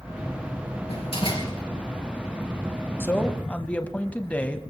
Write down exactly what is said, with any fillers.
So, on the appointed day,